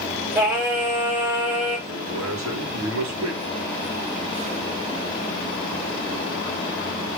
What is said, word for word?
Where is it? You must wait.